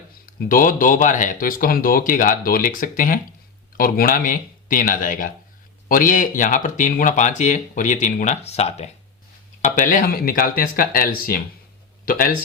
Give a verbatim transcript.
दो दो बार है तो इसको हम दो की घात दो लिख सकते हैं और गुणा में तीन आ जाएगा। और ये यहाँ पर तीन गुणा पाँच ही है और ये तीन गुणा सात है। अब पहले हम निकालते हैं इसका एलसीएम। तो एल